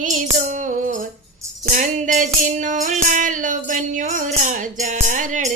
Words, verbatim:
દોસ્ત નંદજીનો લાલો બન્યો રાજા રણ